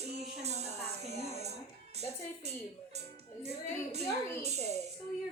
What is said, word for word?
Asian ang napake niyo. That's our theme. You're, we are Asian. So you're